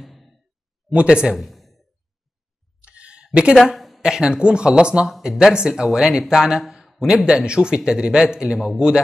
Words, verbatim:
متساوي. بكده احنا نكون خلصنا الدرس الاولاني بتاعنا، ونبدأ نشوف التدريبات اللي موجودة